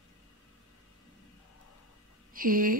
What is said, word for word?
He